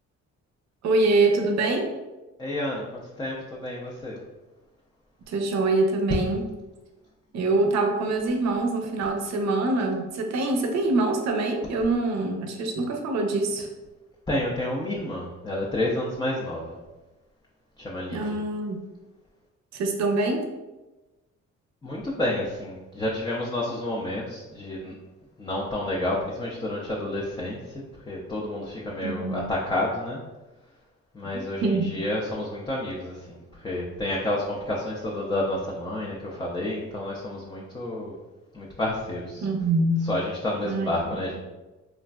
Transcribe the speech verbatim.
Oiê, tudo bem? Ei, Ana, quanto tempo? Tô bem, e você? Tô joia também. Eu tava com meus irmãos no final de semana. Você tem, você tem irmãos também? Eu não, acho que a gente nunca falou disso. Tenho, tenho uma irmã. Ela é três anos mais nova. Chama Lívia. Ah, vocês estão bem? Muito bem, assim. Já tivemos nossos momentos de n- não tão legal, principalmente durante a adolescência, porque todo mundo fica meio Hum. atacado, né? Mas hoje em dia somos muito amigos, assim. Porque tem aquelas complicações todas da nossa mãe, né, que eu falei, então nós somos muito, muito parceiros. Só Uhum. a gente tá no mesmo barco, Ai, né?